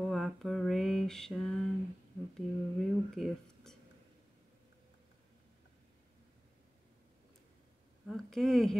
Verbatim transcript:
Cooperation will be a real gift. Okay, here